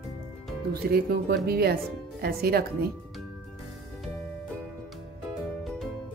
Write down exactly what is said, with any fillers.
दूसरे के ऊपर भी ऐसे ही रख दें।